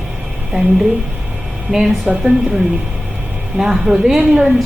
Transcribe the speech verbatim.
తండ్రి, నేను స్వతంత్రుణ్ణి. నా హృదయంలోంచి